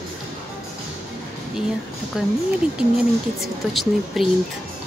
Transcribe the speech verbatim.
И такой миленький-миленький цветочный принт.